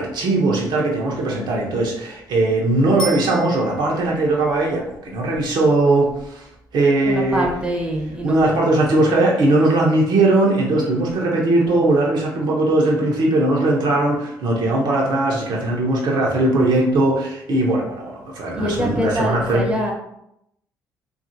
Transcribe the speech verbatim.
archivos y tal que teníamos que presentar. Entonces, eh, no lo revisamos, o la parte en la que le tocaba a ella, como que no revisó eh, una, parte y, y una de las partes de los archivos que había y no nos lo admitieron, y entonces tuvimos que repetir todo, volver a revisar un poco todo desde el principio, no nos lo entraron, nos tiraron para atrás, así que al final tuvimos que rehacer el proyecto y bueno, bueno, fue una, una semana.